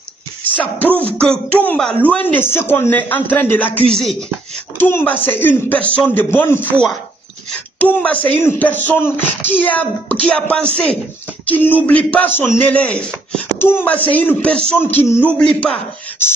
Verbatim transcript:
Ça prouve que Toumba, loin de ce qu'on est en train de l'accuser, Toumba c'est une personne de bonne foi. Toumba c'est une personne qui a, qui a pensé, qui n'oublie pas son élève. Toumba c'est une personne qui n'oublie pas